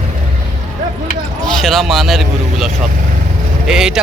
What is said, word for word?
সেরা মানের গরুগুলো সব। এইটা